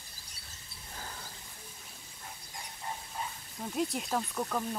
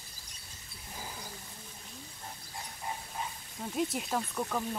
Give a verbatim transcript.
Смотрите, их там сколько много.